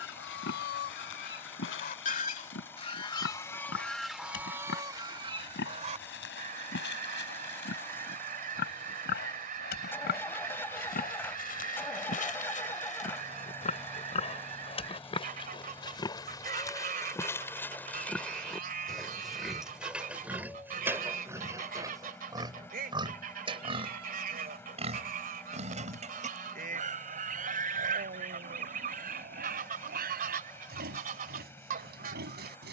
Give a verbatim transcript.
(no speech)